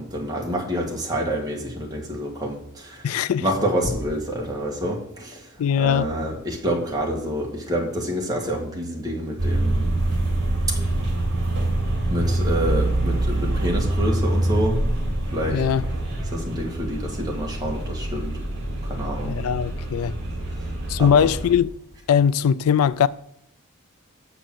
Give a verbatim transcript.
Und dann macht die halt so Side-Eye-mäßig und du denkst dir so, komm, mach doch, was du willst, Alter, weißt du? Ja. Äh, ich glaube gerade so, ich glaube, deswegen ist das ja auch ein Riesending mit dem, mit, äh, mit, mit Penisgröße und so. Vielleicht ja. ist das ein Ding für die, dass sie dann mal schauen, ob das stimmt. Keine Ahnung. Ja, okay. Zum Aber, Beispiel ähm, zum Thema Ga